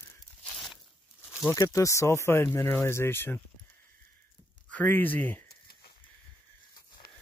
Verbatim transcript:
Look at this sulfide mineralization. Crazy.